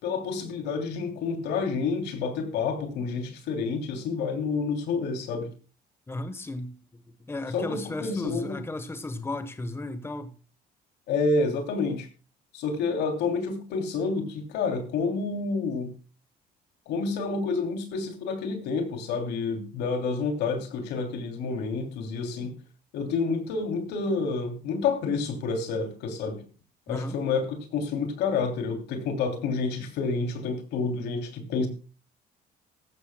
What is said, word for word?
pela possibilidade de encontrar gente, bater papo com gente diferente, e assim vai no- nos rolês, sabe? Aham, sim. É, Só que eu aquelas fico festas, pensando, aquelas festas góticas, né, e tal. é, exatamente. Só que atualmente eu fico pensando que, cara, como, como isso era uma coisa muito específica daquele tempo, sabe? Da- das vontades que eu tinha naqueles momentos, e assim, eu tenho muita, muita, muito apreço por essa época, sabe? Acho que foi Aham. uma época que construiu muito caráter, eu ter contato com gente diferente o tempo todo, gente que pensa